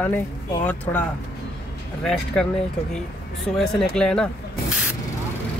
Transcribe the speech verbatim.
आने और थोड़ा रेस्ट करने, क्योंकि सुबह से निकले हैं ना।